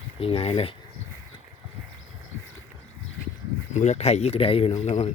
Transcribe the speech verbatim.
ง่ายๆเลยบุญยักษ์ไทยอีกได้พี่น้องแล้ว